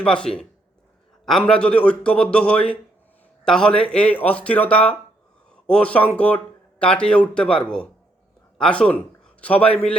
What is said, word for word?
বাসী আমরা যদি ঐক্যবদ্ধ হই তাহলে এই অস্থিরতা ও সংকট কাটিয়ে উঠতে পারব। আসুন সবাই মিলে